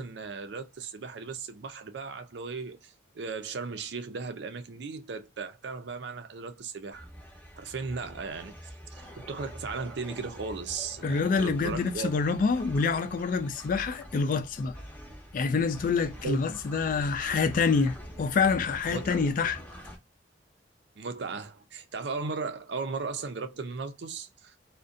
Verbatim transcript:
إن رياضة السباحة دي بس البحر بقى، عارف اللي هو إيه، آه، شرم الشيخ، دهب، الأماكن دي أنت أنت هتعرف بقى معنى رياضة السباحة. عارفين؟ لأ يعني بتاخدك في عالم تاني كده خالص، الرياضة اللي بجد نفسي بتتمرن. اجربها وليها علاقة برضك بالسباحة، الغطس بقى. يعني في ناس بتقول لك الغطس ده حياة تانية، هو فعلا ح- حياة تانية متعة تحت. متعة. انت عارف اول مرة اول مرة اصلا جربت ان انا اغطس،